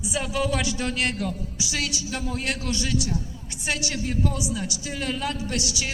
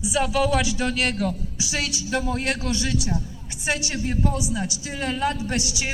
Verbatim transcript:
zawołać do Niego: przyjdź do mojego życia, chcę Ciebie poznać, tyle lat bez Ciebie.